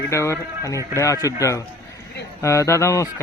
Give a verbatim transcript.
Driver आणि इकडे Achyut driver. दादा नमस्कार.